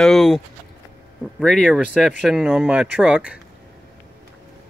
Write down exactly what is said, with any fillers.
No radio reception on my truck,